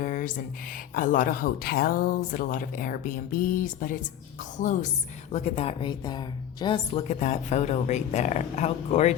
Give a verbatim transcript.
and a lot of hotels and a lot of Airbnbs, but it's close. Look at that right there. Just look at that photo right there. How gorgeous.